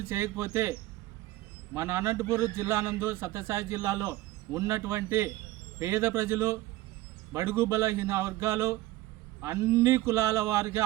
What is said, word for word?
చేయకపోతే మన అనంతపురం జిల్లా నందు సత్యసాయి జిల్లాలో ఉన్నటువంటి పేద ప్రజలు, బడుగు బలహీన వర్గాలు, అన్ని కులాల వారిగా